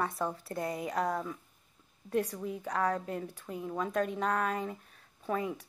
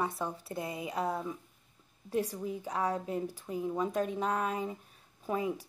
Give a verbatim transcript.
myself today. Um, this week I've been between one thirty-nine point